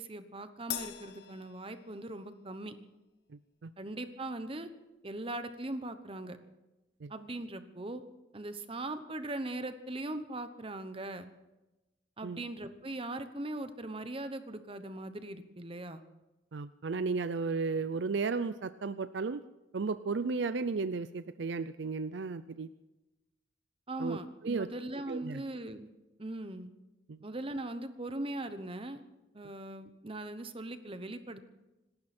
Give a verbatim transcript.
கைபேசிய பார்க்காம இருக்கிறதுக்கான வாய்ப்பு வந்து ரொம்ப கம்மி. கண்டிப்பா. கண்டிப்பா வந்து எல்லா இடத்துலயும் பார்க்குறாங்க. சரி. அப்படின்றப்போ, அந்த சாப்பிடுற நேரத்திலயும் பார்க்குறாங்க. ம். அப்படின்றப்ப யாருக்குமே ஒருத்தர் மரியாதை குடுக்காத மாதிரி இருக்கு இல்லையா? ஆம். ஆனா நீங்க அத ஒரு ஒரு நேரம் சத்தம் போட்டாலும், ரொம்ப பொறுமையாவே நீங்க இந்த விஷயத்த கையாண்டுருக்கீங்கன்னு தான் தெரியுது. ஆமா. அவங்களுக்கு புரிய முதல்ல வச்சிருக்கீங்க இல்ல? வந்து ம். ம். முதல்ல நான் வந்து பொறுமையா இருந்தேன். அ நான் அத வந்து சொல்லிக்கல, வெளிப்படுத்தல.